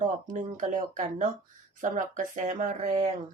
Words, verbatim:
รอบหนึ่งก็แล้วกันเนาะสำหรับกระแสมาแรง